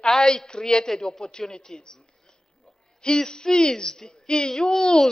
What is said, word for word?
I created opportunities. He seized, he used